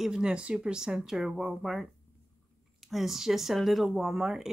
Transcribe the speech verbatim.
even a Supercenter or Walmart. And it's just a little Walmart.